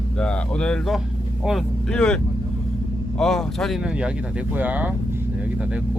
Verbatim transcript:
자, 오늘도 오늘 일요일 어 자리는 예약이 다 됐고요. 예약이 다 됐고